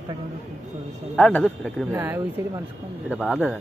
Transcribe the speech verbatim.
এটা কিন্তু খুব সরি সরি আর না এটা ক্রিম না ওই সাইডে মানুষ কম এটা বাদা